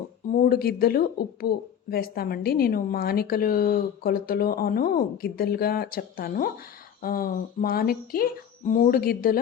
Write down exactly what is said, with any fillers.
మూడు గిద్దలు ఉప్పు వేస్తామండి. నేను మానికలు కొలతలోను గిద్దలుగా చెప్తాను. మానిక్కి మూడు గిద్దల